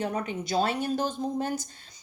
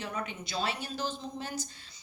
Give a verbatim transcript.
you're not enjoying in those moments,